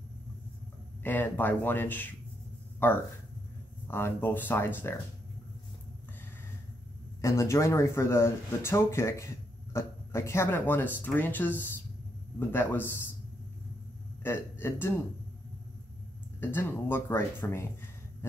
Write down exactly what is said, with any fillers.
and by one inch arc on both sides there. And the joinery for the, the toe kick, a, a cabinet one is three inches, but that was, it, it didn't, it didn't look right for me.